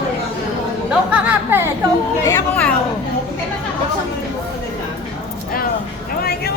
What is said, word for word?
Doon ka nga, pe. Doon. Eh, ako nga, oh.